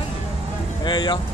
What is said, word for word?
Hey ya.